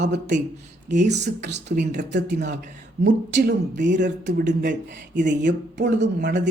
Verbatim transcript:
ஆபத்தை இயேசு கிறிஸ்துவின் இரத்தத்தினால் முற்றிலும் வேறறுத்து விடுங்கள். இதை எப்பொழுதும் மனதில்